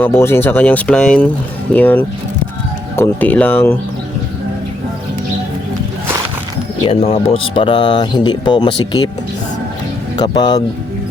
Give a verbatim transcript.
mga bossing sa kanyang spline. Yan, kunti lang. Yan mga boss, para hindi po masikip kapag